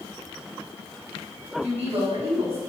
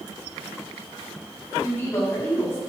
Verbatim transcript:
Viva Eagles!